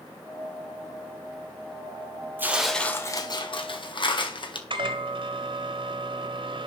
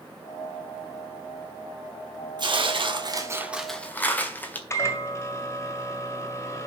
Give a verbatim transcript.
(no speech)